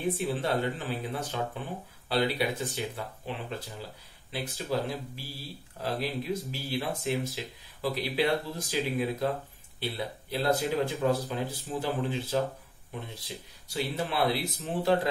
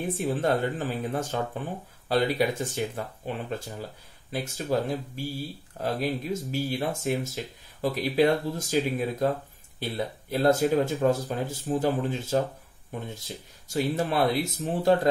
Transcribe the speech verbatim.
AC வந்து already நம்ம இங்கே தான் ஸ்டார்ட் பண்ணோம், ஆல்ரெடி கிடைச்ச ஸ்டேட் தான், ஒன்றும் பிரச்சனை இல்லை. நெக்ஸ்ட் பாருங்க பிஇ அகைன் கிவ்ஸ் பிஇ தான் சேம் ஸ்டேட். ஓகே, இப்போ ஏதாவது புது ஸ்டேட் இங்கே இருக்கா? இல்லை, எல்லா ஸ்டேட்டையும் வச்சு ப்ராசஸ் பண்ணிட்டு ஸ்மூத்தாக முடிஞ்சிடுச்சா? முடிஞ்சிடுச்சு. ஸோ இந்த மாதிரி ஸ்மூத்தாக